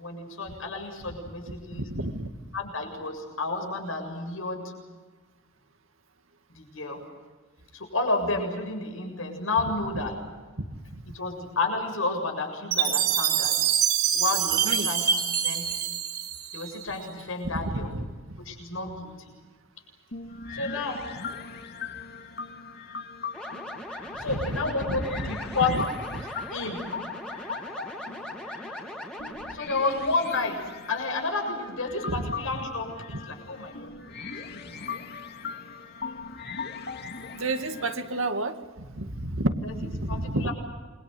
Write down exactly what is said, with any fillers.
when they saw Alali saw the messages, the fact that it was her husband that lured the girl. So all of them, including the interns, now know that it was the Alali's husband that killed Laila Standard while they were still trying to defend they were still trying to defend that girl, but she's not guilty. So now so they now want to deport him. So there was one night, and another thing is there's this particular truck, it's like, oh my god. There is this particular what? There is this particular